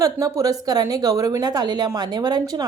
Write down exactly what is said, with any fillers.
रत्न पुरस्काराने गौरविण्यात आलेल्या मान्यवरांची